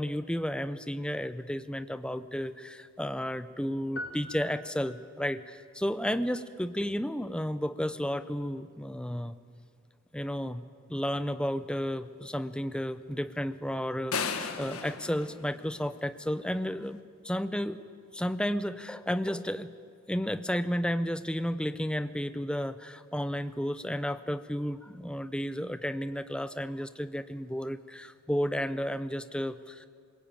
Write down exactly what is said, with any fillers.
YouTube I am seeing an advertisement about uh, uh, to teach a Excel, right? So I'm just quickly, you know uh, book a slot to uh, you know learn about uh, something uh, different for uh, uh, Excels, Microsoft Excel. And uh, sometimes sometimes uh, I'm just uh, in excitement, I'm just, you know clicking and pay to the online course. And after a few uh, days attending the class, I'm just uh, getting bored bored and uh, I'm just uh,